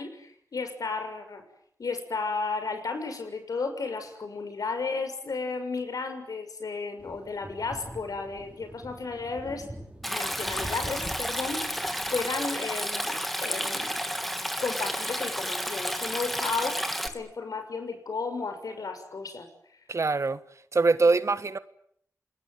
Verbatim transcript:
y estar, y estar al tanto, y sobre todo que las comunidades eh, migrantes eh, o de la diáspora de ciertas nacionalidades, nacionalidades perdón, puedan eh, eh, compartir esa información, ese know-how, esa información de cómo hacer las cosas. Claro, sobre todo imagino